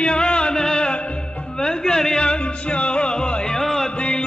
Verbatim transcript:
Yana ve geryan şaya